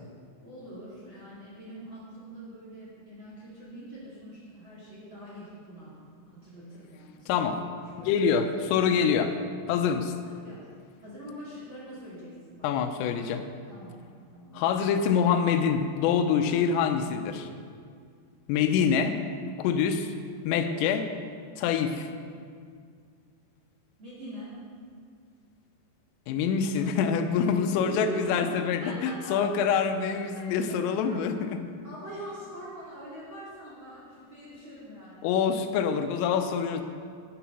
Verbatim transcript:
Olur. Yani benim aklımda böyle genel kültür deyince de sonuçta her şey dahil buna hatırlatır yani. Tamam. Geliyor. Soru geliyor. Hazır mısın? Hazırım ama şıklarını söyleyeceksin. Tamam, söyleyeceğim. Hazreti Muhammed'in doğduğu şehir hangisidir? Medine, Kudüs, Mekke, Taif. Medine. Emin misin? bunu, bunu soracak biz her seferinde. Son kararın emin misin diye soralım mı? Ama ya sorma, öyle yaparsan ben şüpheye düşerim yani. Oo, süper olur. O zaman soruyoruz.